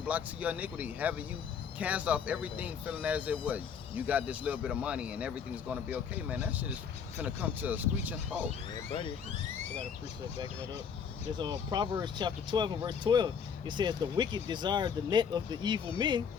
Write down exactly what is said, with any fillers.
blocks of your iniquity, having you cast off everything, feeling as it was. You got this little bit of money and everything's gonna be okay, man. That shit is gonna come to a screeching halt. Yeah, buddy. I got a precept backing that up. There's uh, Proverbs chapter twelve and verse twelve. It says, the wicked desire the net of the evil men,